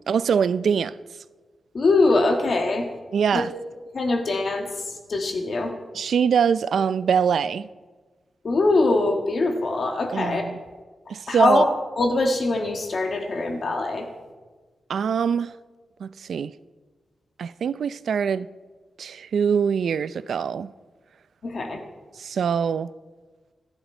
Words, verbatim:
Also in dance. Ooh, okay. Yes. What kind of dance does she do? She does um, ballet. Ooh, beautiful. Okay. So, how old was she when you started her in ballet? Um, let's see. I think we started two years ago. Okay. So